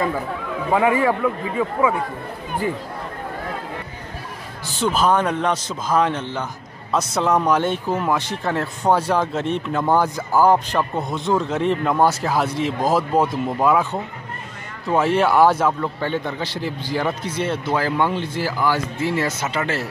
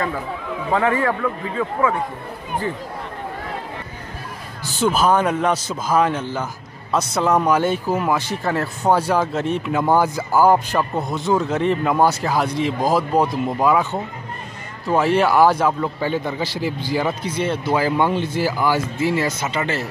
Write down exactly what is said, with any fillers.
अंदर बना रही आप लोग वीडियो पूरा देखिए जी। सुभान अल्लाह सुभान अल्लाह। अस्सलाम वालेकुम आशिकान ख्वाजा गरीब नमाज, आप सबको हुजूर गरीब नमाज के हाज़िरी बहुत बहुत मुबारक हो। तो आइए आज आप लोग पहले दरगाह शरीफ ज़ियारत कीजिए, दुआएं मांग लीजिए। आज दिन है सैटरडे,